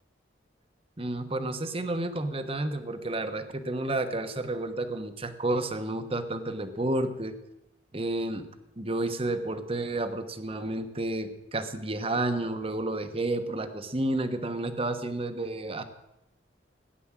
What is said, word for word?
Mm, pues no sé si es lo mío completamente, porque la verdad es que tengo la cabeza revuelta con muchas cosas. Me gusta bastante el deporte. Eh, yo hice deporte aproximadamente casi diez años, luego lo dejé por la cocina, que también lo estaba haciendo desde